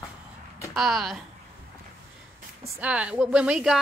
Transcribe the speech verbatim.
Uh, uh, when we got